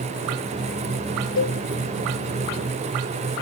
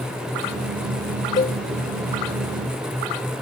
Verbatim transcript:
(no speech)